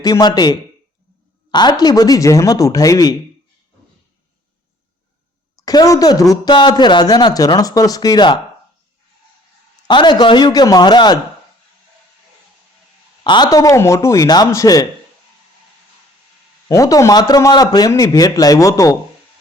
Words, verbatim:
વ્યક્તિ માટે આટલી બધી જહેમત ઉઠાવી. ખેડૂતે ધ્રુજતા હાથે રાજાના ચરણ સ્પર્શ કર્યા અને કહ્યું કે મહારાજ, આ તો બહુ મોટું ઇનામ છે. હું તો માત્ર મારા પ્રેમની ભેટ લાવ્યો હતો.